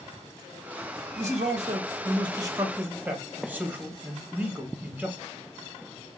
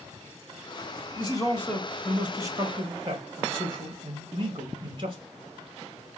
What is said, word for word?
This is also the most destructive effect of social and legal injustice.